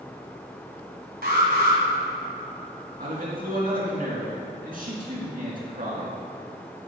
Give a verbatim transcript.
Out of it flew another canary, and she too began to cry.